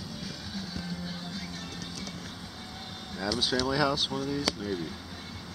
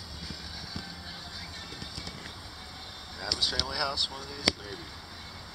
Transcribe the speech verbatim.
Addams Family House, one of these? Maybe.